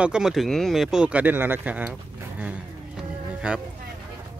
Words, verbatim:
เราก็มาถึงเมเปิลการ์เด้นแล้วนะครับอ่านี่ครับ